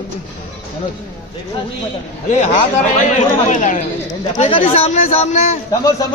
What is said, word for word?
अरे हाथ आ रहा है सामने सामने।